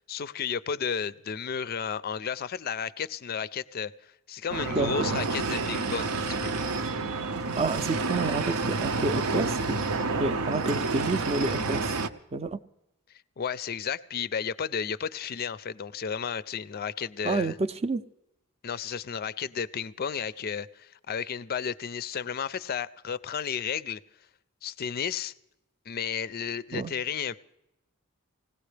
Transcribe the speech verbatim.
Sauf qu'il n'y a pas de, de mur euh, en glace. En fait, la raquette, c'est une raquette. euh, c'est comme une D'accord. grosse raquette de ping-pong, si tu veux. Ah, c'est quand la raquette qui est un peu épaisse et la raquette qui est glisse, mais elle est épaisse. C'est ça? Ouais, c'est exact. Puis ben, il n'y a pas de, il y a pas de filet en fait. Donc c'est vraiment tu sais, une raquette Ah, il n'y a de. pas de filet. Non, c'est ça, c'est une raquette de ping-pong avec, euh, avec une balle de tennis. Tout simplement, en fait, ça reprend les règles du tennis, mais le, le Ouais. terrain est